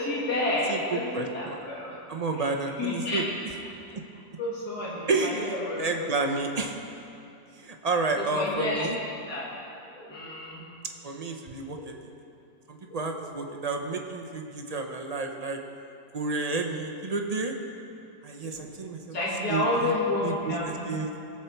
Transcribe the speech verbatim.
ที่แม่รู้สึกแปลกๆ Ama ben haklısın. So sorry, funny ever. Egg bunny. All right. So Um, for funny as me, that. Mm, for me, it would be work ethic. Some people have this work ethic that would make me feel guilty of my life. Like, Korean, you know, day. Ah, yes, I trained myself to like they are sleep. I always have big working. They are businesses.